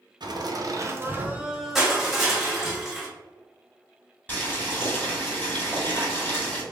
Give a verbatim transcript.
(no speech)